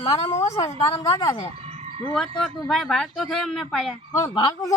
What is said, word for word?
મારામાં ઓછા છે, તારામાં દાદા છે. તું હતો તું ભાઈ ભાગ તો થયો મેં પાયા. પણ ભાગ તો